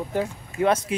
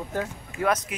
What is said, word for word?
You ask